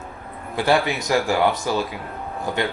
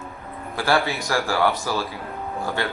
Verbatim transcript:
But that being said, though, I'm still looking a bit